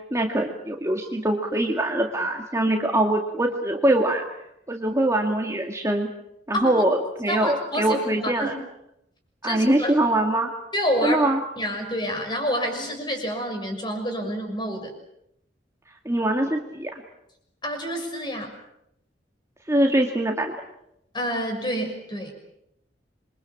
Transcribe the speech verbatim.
Mac 有游戏都可以玩了吧？像那个哦，我我只会玩，我只会玩模拟人生，然后我朋友给我推荐了。啊，你很喜欢玩吗？对，我玩呀，对呀，然后我还是特别喜欢往里面装各种那种 mode。你玩的是几呀？啊，就是四呀。四是最新的版本。呃，对对。